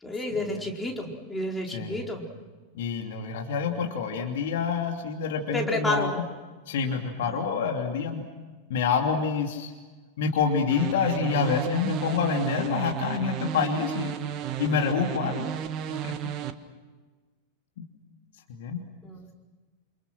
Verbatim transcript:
Y desde chiquito, y desde Sí. chiquito. Y le doy gracias a Dios porque hoy en día, sí, de Te repente preparó. yo sí, me preparó, al día me hago mis mis comiditas y a veces me pongo a venderlas acá en este país y y me rebusco algo. Sí. Mm.